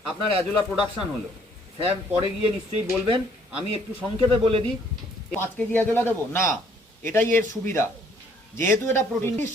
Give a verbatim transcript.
আপনার Azolla production হলো, sir পরে গিয়ে নিশ্চয়ই বলবেন, আমি একটু সংক্ষেপে বলে দিই, পাঁচ কেজি অ্যাজোলা দেবো না, এটাই এর সুবিধা, যেহেতু এটা প্রোটিন